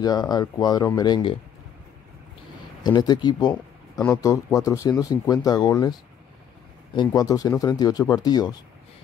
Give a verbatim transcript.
Ya al cuadro merengue. En este equipo anotó cuatrocientos cincuenta goles en cuatrocientos treinta y ocho partidos.